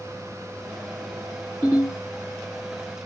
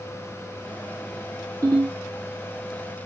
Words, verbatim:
(no speech)